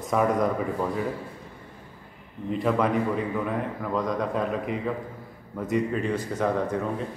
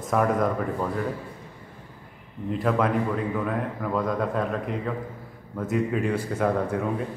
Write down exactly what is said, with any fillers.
साठ हज़ार रुपये डिपॉजिट है। मीठा पानी बोरिंग दोनों है। अपना बहुत ज़्यादा ख्याल रखिएगा। मज़ीद वीडियोज़ के साथ हाजिर होंगे।